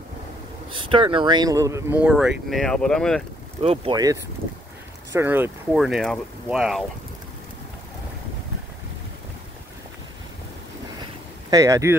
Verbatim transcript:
starting to rain a little bit more right now, but I'm gonna, oh boy, it's starting to really pour now, but wow. Hey, I do